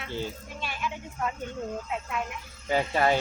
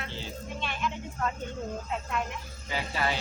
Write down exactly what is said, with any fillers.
เป็นไงแอดได้จะสอนเห็นหนูแปลกใจไหมแปลกใจ